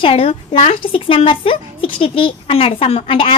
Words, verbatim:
last six numbers sixty three అన్నాడు some అంటే